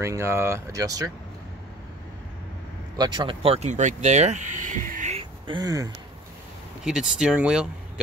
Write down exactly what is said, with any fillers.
Uh, adjuster, electronic parking brake there, heated steering wheel.